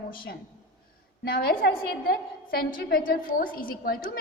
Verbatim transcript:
motion. Now as I said that centripetal force is equal to